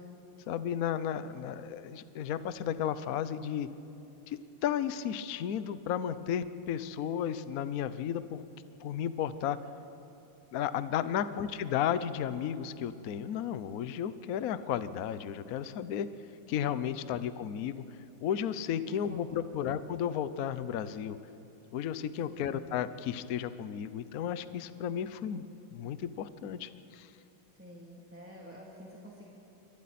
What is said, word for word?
sabe? Na, na, na, já passei daquela fase de de estar insistindo para manter pessoas na minha vida por, por me importar na, na- na quantidade de amigos que eu tenho. Não, hoje eu quero é a qualidade, hoje eu quero saber quem realmente está ali comigo. Hoje eu sei quem eu vou procurar quando eu voltar no Brasil. Hoje eu sei quem eu quero tá- que esteja comigo. Então eu acho que isso para mim foi muito importante. Sei, né? Assim você conseguiu.